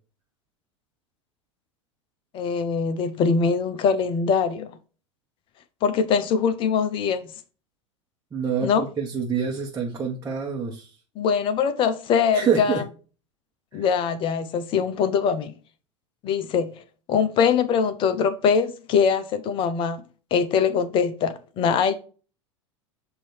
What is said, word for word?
Eh, deprimido un calendario, porque está en sus últimos días, No, ¿no? porque sus días están contados. Bueno, pero está cerca. Ya, ya, es así un punto para mí. Dice, un pez le preguntó a otro pez, ¿qué hace tu mamá? Este le contesta, "Na- ay,